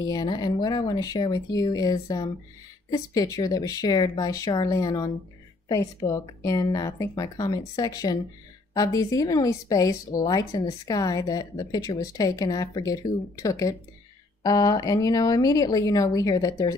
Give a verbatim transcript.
Indiana, and what I want to share with you is um, this picture that was shared by Charlene on Facebook in, I think, my comment section, of these evenly spaced lights in the sky that the picture was taken. I forget who took it. Uh, and, you know, immediately, you know, we hear that there's